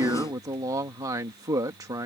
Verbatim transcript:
here with a long hind foot trying